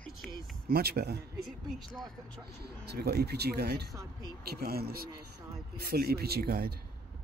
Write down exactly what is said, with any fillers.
Much better. Is it beach life that attracts you? So we've got E P G guide. Keep an eye on this. Full E P G guide.